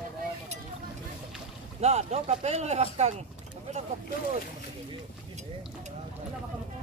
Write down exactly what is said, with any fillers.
Nah, do kapelo le bakang. Kapelo kapelo.